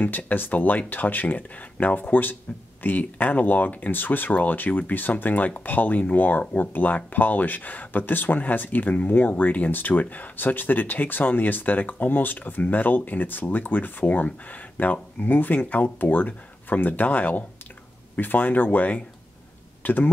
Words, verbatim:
as the light touching it. Now, of course, the analog in Swiss horology would be something like poly noir or black polish, but this one has even more radiance to it, such that it takes on the aesthetic almost of metal in its liquid form. Now, moving outboard from the dial, we find our way to the